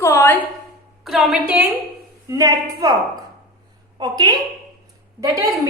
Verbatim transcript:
called chromatin network. Okay, that is